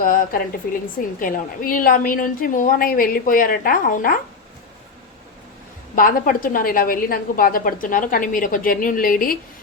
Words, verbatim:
Current feelings ఇంకా ఎలా ఉన్నాయి? వీళ్ళు మీ నుంచి మూవ్ ఆన్ అయ్యి వెళ్ళిపోయారట, అవునా? బాధపడుతున్నారు, ఇలా వెళ్ళినందుకు బాధపడుతున్నారు. కానీ మీరు ఒక జెన్యూన్ లేడీ,